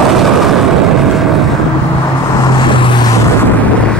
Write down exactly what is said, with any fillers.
(no speech)